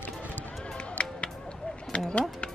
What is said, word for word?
내가